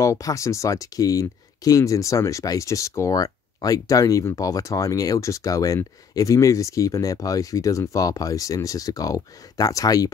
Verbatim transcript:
I'll pass inside to Keane. Keane's in so much space, just score it. Like, don't even bother timing it, it'll just go in. If he moves his keeper near post, if he doesn't far post, and it's just a goal. That's how you